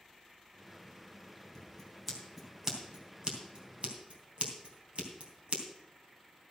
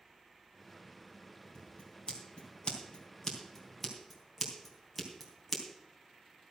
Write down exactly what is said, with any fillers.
(no speech)